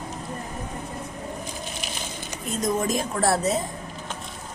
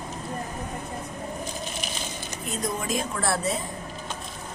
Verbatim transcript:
இது ஒடியக்கூடாது.